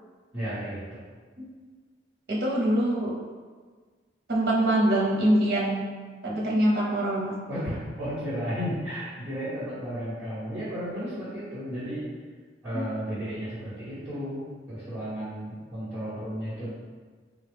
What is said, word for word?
Iya iya. Itu dulu tempat magang impian, tapi ternyata corona. Oh, oh kirain kirain tempat magang kamu. Ya kurang lebih seperti itu. Jadi eh, P D E-nya seperti itu, terus ruangan kontrol room-nya itu